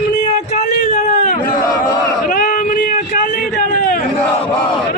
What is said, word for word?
ਸ਼੍ਰੋਮਣੀ ਅਕਾਲੀ ਦਲ ਜਿੰਦਾਬਾਦ।